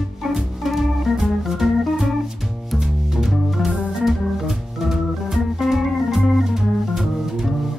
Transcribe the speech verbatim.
(no speech)